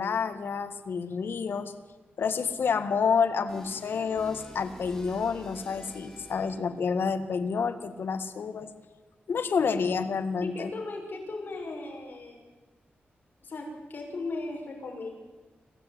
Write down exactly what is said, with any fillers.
playas y ríos, pero sí fui a mall, a museos, al Peñol, no sabes si sabes la pierna del Peñol, que tú la subes. Una chulería ¿Y qué tú realmente. me, qué tú me, o sea, qué tú me recomiendas?